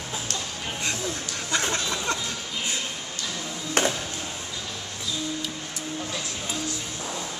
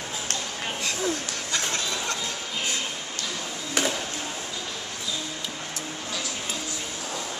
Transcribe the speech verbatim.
(no speech)